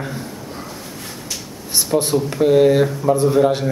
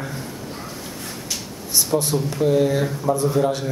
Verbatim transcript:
w sposób bardzo wyraźny